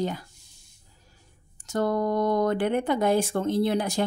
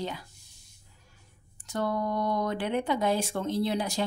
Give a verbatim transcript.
Yeah. So, direta guys, kung inyo na siya